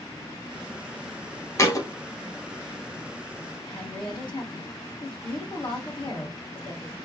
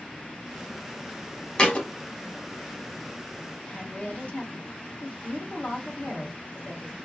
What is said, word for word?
Henrietta Temple, whose beautiful lock of hair was at the